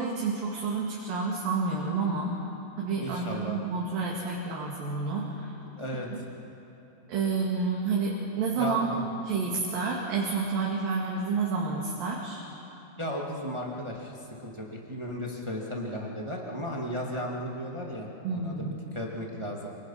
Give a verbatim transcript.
için çok sorun çıkacağını sanmıyorum ama tabii İnşallah. kontrol etmek lazım bunu. Evet. Eee, hani ne zaman Ya şey ister? En son tarih vermemizi ne zaman ister? ya o bizim arkadaş hiç sıkıntı yok. İki gün önce söylesem bile halleder ama hani yaz yağmurlu diyorlar ya Hı ona da bir hı. dikkat etmek lazım.